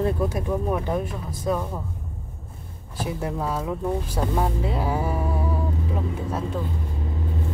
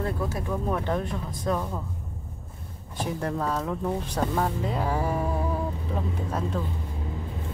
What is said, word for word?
này có thể đua mùa đâu rõ rõ chuyện đời mà luôn nung sớm man đấy lòng tự ăn đồ